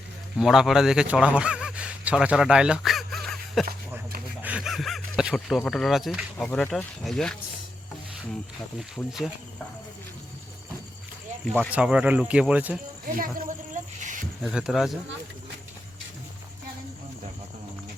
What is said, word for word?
মরা পড়া দেখে চড়া ছড়া ছড়া ডায়লগ। ছোট্ট অপারেটর আছে, অপারেটর এই যে এখন ফুলছে, বাচ্চা অপারেটর লুকিয়ে পড়েছে এর ভেতরে আছে।